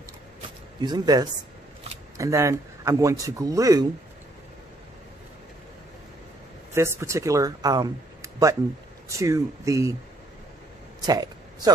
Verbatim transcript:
using this. And then I'm going to glue this particular um, button to the tag.